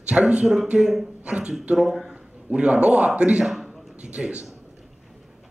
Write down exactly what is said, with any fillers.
자유스럽게 할 수 있도록 우리가 놓아드리자. 기케에서.